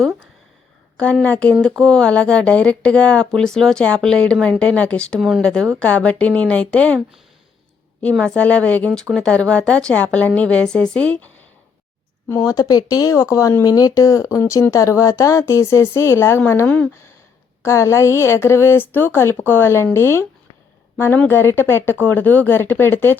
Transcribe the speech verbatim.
కానీ నాకెందుకో అలాగా డైరెక్ట్గా పులుసులో చేపలు వేయడం అంటే నాకు ఇష్టం ఉండదు. కాబట్టి నేనైతే ఈ మసాలా వేగించుకున్న తర్వాత చేపలన్నీ వేసేసి మూత పెట్టి ఒక వన్ మినిట్ ఉంచిన తర్వాత తీసేసి ఇలాగ మనం కళాయి ఎగరవేస్తూ కలుపుకోవాలండి. మనం గరిటె పెట్టకూడదు, గరిటె పెడితే